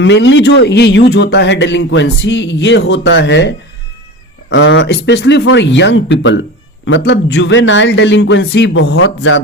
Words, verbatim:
mainly जो ये use होता है डेलिंक्वेंसी, ये होता है स्पेशली फॉर यंग पीपल, मतलब जुवेनाइल डेलिंक्वेंसी बहुत ज्यादा